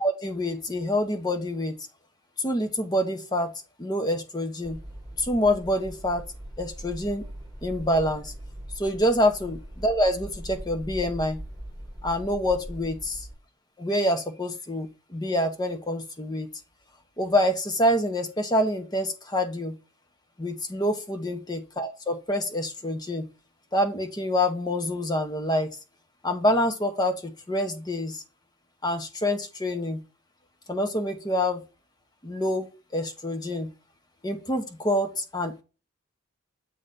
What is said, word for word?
body weight, a healthy body weight. Too little body fat, low estrogen. Too much body fat, estrogen imbalance. So you just have to, that's why it's good to check your B M I and know what weight, where you're supposed to be at when it comes to weight. Over exercising, especially intense cardio with low food intake, can suppress estrogen, start making you have muscles and the likes. And balance workout with rest days and strength training can also make you have low estrogen. Improved gut and